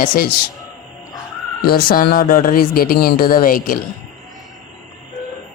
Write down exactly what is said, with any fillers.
message. Your son or daughter is getting into the vehicle.